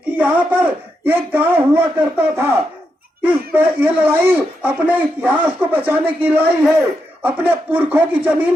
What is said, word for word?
कि यहाँ पर एक गांव हुआ करता था। इस ये लड़ाई अपने इतिहास को बचाने की लड़ाई है, अपने पुरखों की जमीन